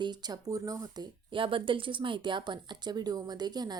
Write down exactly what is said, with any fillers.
ती इच्छा पूर्ण होते याबद्दलचीच माहिती आपण आजच्या व्हिडिओमध्ये घेणार